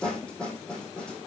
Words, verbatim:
(no speech)